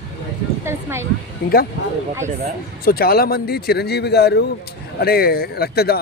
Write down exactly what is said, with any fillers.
ఇంకా సో చాలా మంది చిరంజీవి గారు అంటే రక్తదా